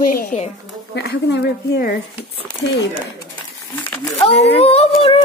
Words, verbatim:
Here. How can I rip here? It's tape. Oh!